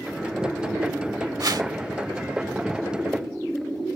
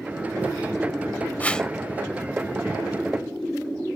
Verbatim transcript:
(no speech)